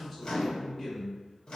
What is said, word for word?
zu given